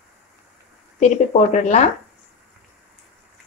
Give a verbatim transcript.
திருப்பி போட்டுடலாம்.